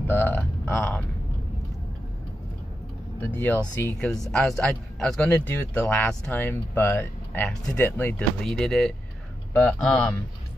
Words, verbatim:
the um the D L C, because I was I I was gonna do it the last time, but I accidentally deleted it. But um